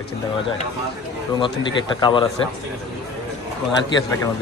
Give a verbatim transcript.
চিন্তা করা যায় এবং অথেন্টিক একটা কাভার আছে এবং আর কি আছে কেন